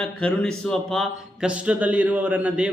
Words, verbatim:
ಕರುಣಿಸುವಪ್ಪ. ಕಷ್ಟದಲ್ಲಿ ಇರುವವರನ್ನ ದೇವ